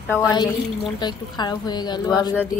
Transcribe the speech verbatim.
মনটা একটু খারাপ হয়ে গেল।